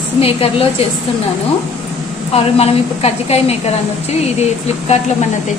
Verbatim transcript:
Maker లో చేస్తున్నాను. మనం ఇప్పుడు కజ్జికాయ మేకర్ అనొచ్చు. ఇది ఫ్లిప్కార్ట్ లో మన